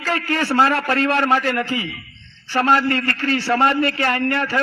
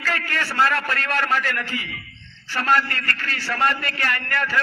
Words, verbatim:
કઈ કેસ મારા પરિવાર માટે નથી, સમાજની દીકરી, સમાજને કે અન્યાય થયો